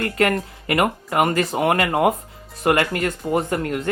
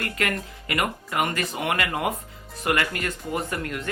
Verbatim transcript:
you can you know turn this on and off. So let me just pause the music.